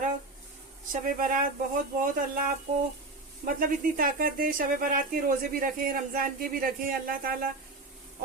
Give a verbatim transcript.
शब बारात बहुत बहुत अल्लाह आपको मतलब इतनी ताकत दे, शब बारात के रोजे भी रखें, रमजान के भी रखें अल्लाह ताला।